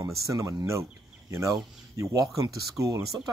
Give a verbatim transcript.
and send them a note, you know? You walk them to school, and sometimes